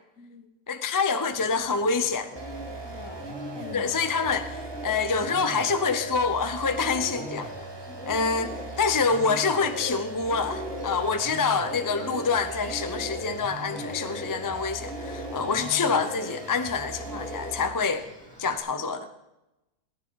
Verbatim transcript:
呃他也会觉得很危险。对，所以他们呃有时候还是会说我，会担心这样。嗯，但是我是会评估了，呃，我知道那个路段在什么时间段安全，什么时间段危险，呃，我是确保自己安全的情况下才会这样操作的。